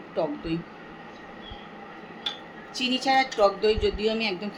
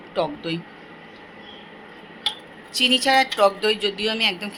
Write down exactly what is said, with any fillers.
টক দই। চিনি ছাড়া টক দই যদিও আমি একদম